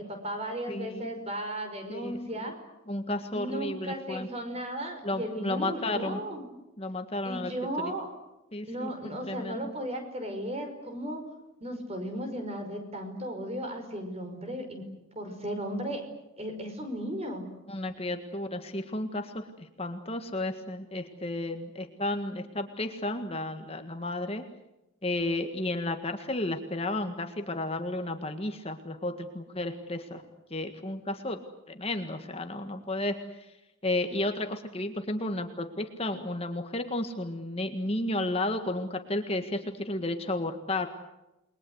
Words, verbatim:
Mi papá varias Sí, veces va, sí, sí. denuncia Un caso y horrible nunca se fue. hizo nada y Lo el lo niño mataron, murió. lo mataron a Y la criaturita. yo Sí, sí, no, fue no, o sea, no lo tremendo. podía creer. ¿Cómo nos podemos llenar de tanto odio hacia el hombre y por ser hombre? e- Es un niño. Una criatura, sí, fue un caso espantoso ese. Este, están, está presa la, la, la madre, eh, y en la cárcel la esperaban casi para darle una paliza a las otras mujeres presas, que fue un caso tremendo, o sea, no, no podés. Eh, y otra cosa que vi, por ejemplo, una protesta, una mujer con su ne- niño al lado con un cartel que decía yo quiero el derecho a abortar.